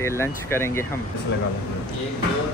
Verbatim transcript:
ये लंच करेंगे हम।